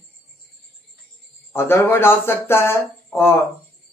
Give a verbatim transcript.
other word आ सकता है और